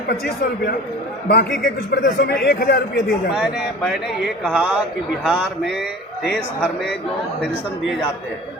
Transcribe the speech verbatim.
पच्चीस सौ रुपया, बाकी के कुछ प्रदेशों में एक हजार रुपये दिए जाते हैं। मैंने मैंने ये कहा कि बिहार में देश भर में जो पेंशन दिए जाते हैं